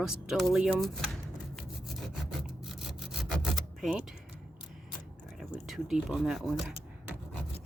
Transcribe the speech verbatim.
Rust-Oleum paint. Alright, I went too deep on that one.